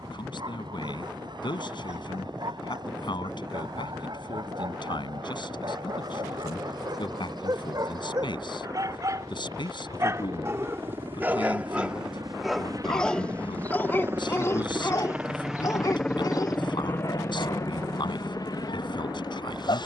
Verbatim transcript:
comes their way, those children have the power to go back and forth in time, just as other children go back and forth in space. The space of a wheel, a playing field, tears from the flower and life, they felt triumph.